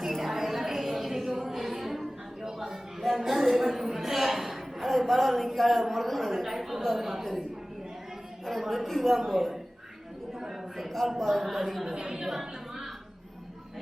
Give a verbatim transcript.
அது பரவாயில்ல அது நெத்திக்கு தான் போகும் கால் பாதம் அடிக்கணும்